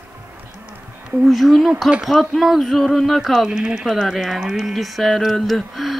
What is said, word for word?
Ucunu kapatmak zorunda kaldım, o kadar yani. Bilgisayar öldü.